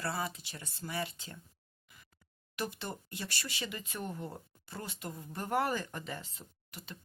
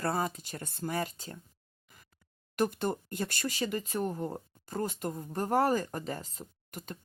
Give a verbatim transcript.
втрати, через смерті. Тобто, якщо ще до цього просто вбивали Одесу, то